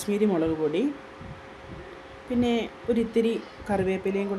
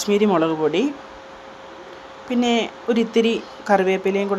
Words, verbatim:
കാശ്മീരി മുളക് പൊടി, പിന്നെ ഒരിത്തിരി കറിവേപ്പിലയും കൂടെ